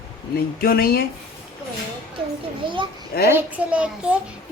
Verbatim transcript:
नहीं, क्यों नहीं है? क्योंकि भैया एक से लेके